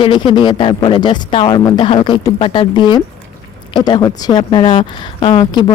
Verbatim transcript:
রেখে দিয়ে তারপরে জাস্ট তাওয়ার মধ্যে হালকা একটু বাটার দিয়ে এটা হচ্ছে আপনারা কি